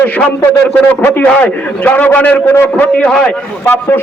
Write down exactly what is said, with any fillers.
সম্পদের কোনো ক্ষতি হয়, জনগণের কোনো ক্ষতি হয় বা